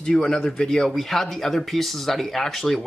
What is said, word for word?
do another video. We had the other pieces that he actually